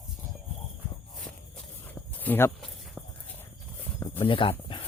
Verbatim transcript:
นี่ครับบรรยากาศ